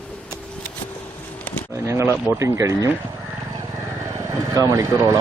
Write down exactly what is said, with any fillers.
ഞങ്ങൾ ബോട്ടിങ് കഴിഞ്ഞു. മുക്കാൽ മണിക്കൂറോളം